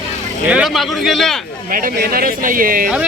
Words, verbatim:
Madam मागून गेल्या, madam येणारच नाहीये.